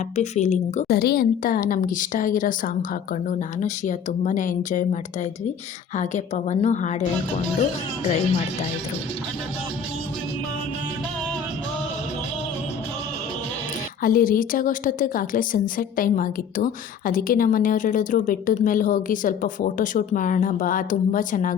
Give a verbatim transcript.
Happy feeling. ಸರಿ ಅಂತ ನಮ್ಗೆ ಇಷ್ಟ ಆಗಿರೋ ಸಾಂಗ್ ಹಾಕ್ಕೊಂಡು ನಾನು ಶಿಯಾ ತುಂಬಾ ಎಂಜಾಯ್ ಮಾಡ್ತಾ ಇದ್ವಿ. ಹಾಗೆ ಪವನ್ನು ಹಾಡು ಹೇಳ್ಕೊಂಡು ಡ್ರೈವ್ ಮಾಡ್ತಾಯಿದ್ರು. ಅಲ್ಲಿ ರೀಚ್ ಆಗೋಷ್ಟೊತ್ತಿಗೆ ಆಗಲೇ ಸನ್ಸೆಟ್ ಟೈಮ್ ಆಗಿತ್ತು. ಅದಕ್ಕೆ ನಮ್ಮ ಮನೆಯವ್ರು ಹೇಳಿದ್ರು ಬೆಟ್ಟದ ಮೇಲೆ ಹೋಗಿ ಸ್ವಲ್ಪ ಫೋಟೋ ಶೂಟ್ ಮಾಡೋಣ ಬಾ, ತುಂಬ ಚೆನ್ನಾಗಿ